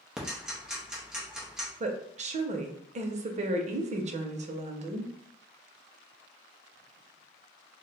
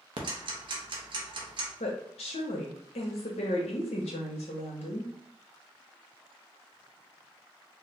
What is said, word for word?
But surely it is a very easy journey to London.